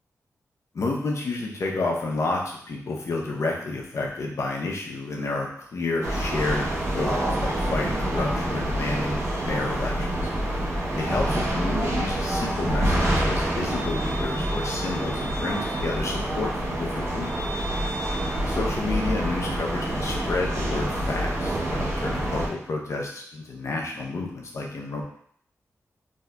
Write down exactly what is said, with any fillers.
Movements usually take off when lots of people feel directly affected by an issue and there are clear shared goals like fighting corruption or demanding fair elections. It helps if communities use simple messages, visible leaders, or symbols and brings together support from different groups. Social media and news coverage can spread the word fast, turning local protests into national movements like in Rome.